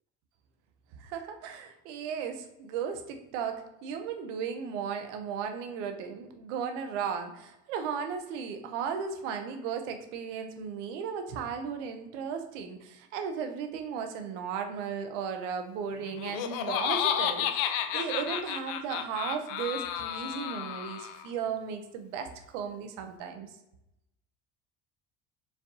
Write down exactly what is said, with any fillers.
Yes, ghost TikTok. You've been doing more a morning routine. Gone wrong. But honestly, all this funny ghost experience made our childhood interesting. And if everything was a normal or uh, boring and logical, we wouldn't have the half those crazy memories. Fear makes the best comedy sometimes.